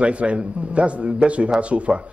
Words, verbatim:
ninety-nine. That's the best we've had so far.